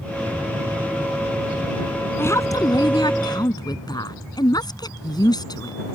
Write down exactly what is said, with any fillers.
I have to maybe account with that and must get used to it.